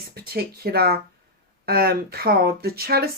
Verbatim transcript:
this particular um, card. The Chalice